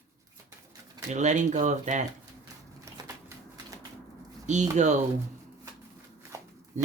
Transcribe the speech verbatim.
You're letting go of that ego